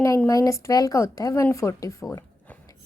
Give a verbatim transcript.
Nine minus twelve का होता है वन फोर्टी फोर।